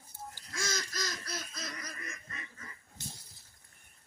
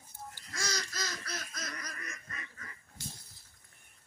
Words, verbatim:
(no speech)